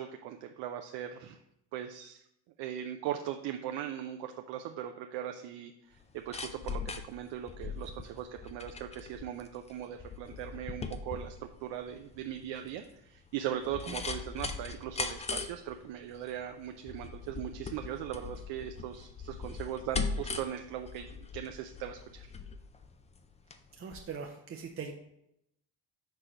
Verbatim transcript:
que contemplaba hacer, pues, en corto tiempo, ¿no? En un corto plazo, pero creo que ahora sí, eh, pues, justo por lo que te comento y lo que los consejos que tú me das, creo que sí es momento como de replantearme un poco la estructura de de mi día a día y sobre todo, como tú dices, ¿no? Hasta incluso de espacios, creo que me ayudaría muchísimo. Entonces, muchísimas gracias, la verdad es que estos estos consejos dan justo en el clavo que que necesitaba escuchar. No, espero que sí te